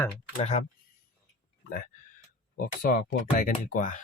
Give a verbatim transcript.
นะครับนะพวกซอกพวกอะไรกันดีกว่า